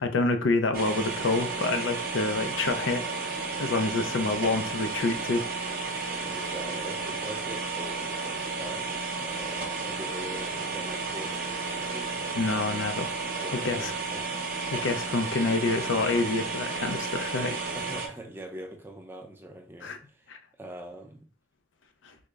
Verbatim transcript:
I don't agree that well with the cold, but I'd like to like try it as long as there's somewhere warm to retreat to. No, never. I guess, I guess from Canada it's a lot easier for that kind of stuff, right? Yeah, we have a couple mountains around here. Um,